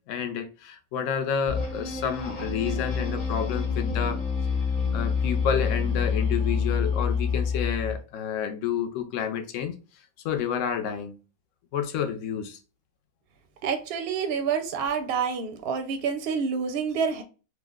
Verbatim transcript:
And what are the uh, some reason and the problem with the uh, people and the individual, or we can say uh, due to climate change, so river are dying. What's your views? Actually, rivers are dying, or we can say losing their